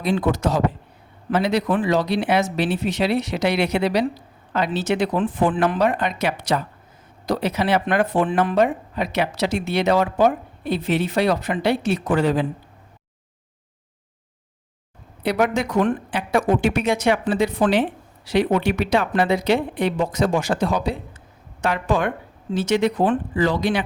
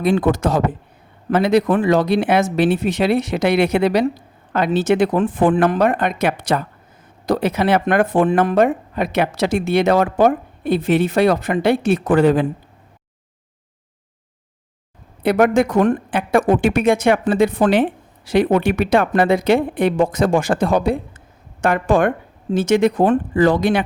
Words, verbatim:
Log in করতে হবে। মানে দেখুন লগ ইন অ্যাজ বেনিফিশিয়ারি সেটাই রেখে দেবেন। আর নিচে দেখুন ফোন নাম্বার আর ক্যাপচা, তো এখানে আপনারা ফোন নাম্বার আর ক্যাপচাটি দিয়ে দেওয়ার পর এই ভেরিফাই অপশানটাই ক্লিক করে দেবেন। এবার দেখুন একটা ওটিপি গেছে আপনাদের ফোনে, সেই ওটিপিটা আপনাদেরকে এই বক্সে বসাতে হবে। তারপর নিচে দেখুন লগ ইন